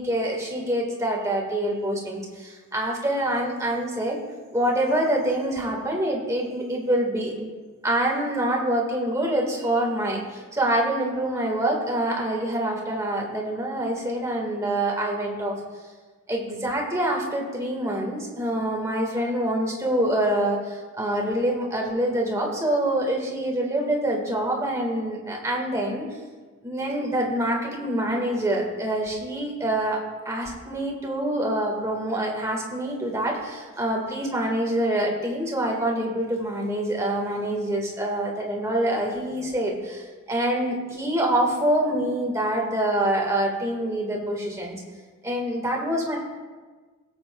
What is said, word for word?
get, she gets that uh, T L postings. After I'm I'm said whatever the things happen, it it it will be. I'm not working good. It's for my, so I will improve my work. Uh, I, hereafter uh, that you know I said, and uh, I went off. Exactly after three months, uh, my friend wants to uh, uh, relieve, uh, relieve the job. So she relieved the job, and and then then the marketing manager, uh, she uh, asked me to uh, promo uh, asked me to that, uh, please manage the team. So I got able to manage uh, manage this uh, that and all. Uh, he said, and he offered me that the uh, team leader positions, and that was my